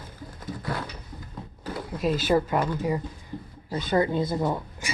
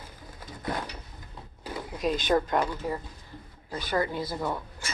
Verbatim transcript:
Okay, shirt problem here. The shirt needs to go